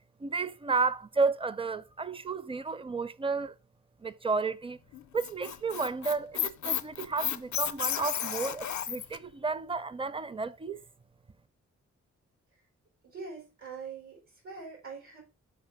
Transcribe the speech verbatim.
They snap, judge others, and show zero emotional maturity, which makes me wonder if spirituality has become one of more aesthetic than the than an inner peace. Yes, I swear I have